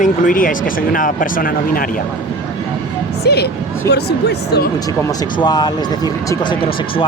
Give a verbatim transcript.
¿Incluiríais que soy una persona no binaria? Sí, sí, por supuesto. Un chico homosexual, es decir, chicos heterosexuales.